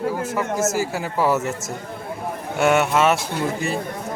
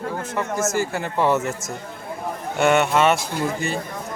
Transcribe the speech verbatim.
এবং সবকিছু এখানে পাওয়া যাচ্ছে। হাঁস মুরগি